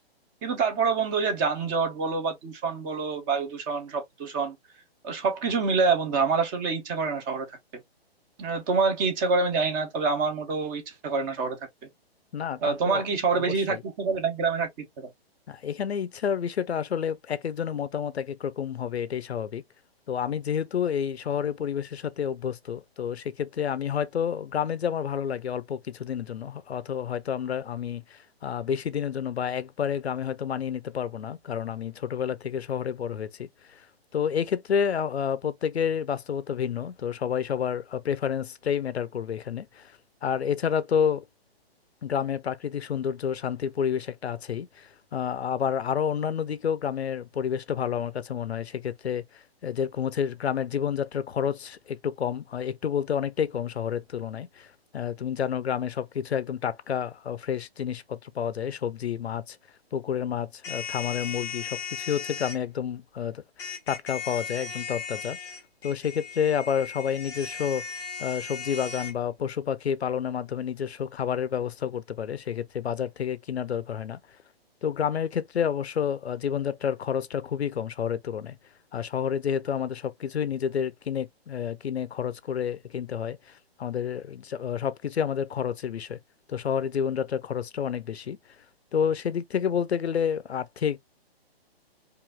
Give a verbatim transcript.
কিন্তু তারপরেও বন্ধু ওই যে যানজট বলো বা দূষণ বলো, বায়ু দূষণ, শব্দ দূষণ, আহ সবকিছু মিলায় বন্ধু আমার আসলে ইচ্ছা করে না শহরে থাকতে। আহ, তোমার কি ইচ্ছা করে আমি জানি না, তবে আমার মোটেও ইচ্ছা করে না শহরে থাকতে। না, তা আহ, তো তোমার কি শহরে বেশি অবশ্যই। থাকতে ইচ্ছা করে নাকি গ্রামে থাকতে ইচ্ছা করে? আহ, এখানে ইচ্ছার বিষয়টা আসলে এক একজনের মতামত এক এক রকম হবে, এটাই স্বাভাবিক। তো আমি যেহেতু এই শহরের পরিবেশের সাথে অভ্যস্ত, তো সেক্ষেত্রে আমি হয়তো গ্রামে যে আমার ভালো লাগে অল্প কিছুদিনের জন্য, অথবা হয়তো আমরা আমি আহ, বেশি দিনের জন্য বা একবারে গ্রামে হয়তো মানিয়ে নিতে পারবো না, কারণ আমি ছোটবেলা থেকে শহরে বড় হয়েছি। তো এই ক্ষেত্রে আহ, আহ, প্রত্যেকের বাস্তবতা ভিন্ন, তো সবাই সবার প্রেফারেন্সটাই ম্যাটার করবে এখানে। আর এছাড়া তো গ্রামের প্রাকৃতিক সৌন্দর্য, শান্তির পরিবেশ একটা আছেই। আহ, আবার আরও অন্যান্য দিকেও গ্রামের পরিবেশটা ভালো আমার কাছে মনে হয়। সেক্ষেত্রে আহ, যেরকম হচ্ছে গ্রামের জীবনযাত্রার খরচ একটু কম, আহ, একটু বলতে অনেকটাই কম শহরের তুলনায়। আহ, তুমি জানো গ্রামে সব কিছু একদম টাটকা, ফ্রেশ জিনিসপত্র পাওয়া যায়, সবজি, মাছ, পুকুরের মাছ, আহ, খামারের মুরগি, সব কিছুই হচ্ছে গ্রামে একদম আহ, টাটকা পাওয়া যায়, একদম তরতাজা। তো সেক্ষেত্রে আবার সবাই নিজস্ব আহ, সবজি বাগান বা পশু পাখি পালনের মাধ্যমে নিজস্ব খাবারের ব্যবস্থাও করতে পারে, সেক্ষেত্রে বাজার থেকে কেনার দরকার হয় না। তো গ্রামের ক্ষেত্রে অবশ্য আহ, জীবনযাত্রার খরচটা খুবই কম শহরের তুলনায়। আর শহরে যেহেতু আমাদের সব কিছুই নিজেদের কিনে আহ, কিনে খরচ করে কিনতে হয়, আমাদের সব কিছুই আমাদের খরচের বিষয়। তো শহরে জীবনযাত্রার খরচটাও অনেক বেশি। তো সেদিক থেকে বলতে গেলে আর্থিক